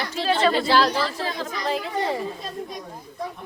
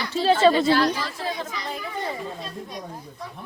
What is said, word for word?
ঠিক আছে বুঝি।